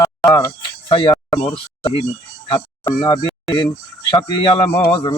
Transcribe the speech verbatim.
সাইয়্যিদুল মুরসালিন খাতামুন নবিয়্যিন শাফিউল মুযনিবিন